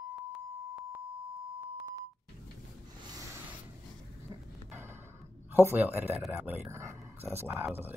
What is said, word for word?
Hopefully I'll edit that out later, because that's loud.